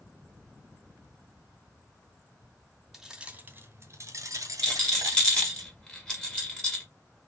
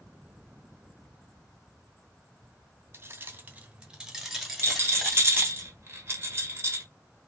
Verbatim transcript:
(no speech)